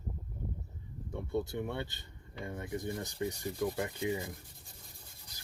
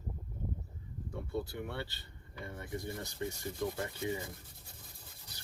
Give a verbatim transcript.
Don't pull too much, and that gives you enough space to go back here and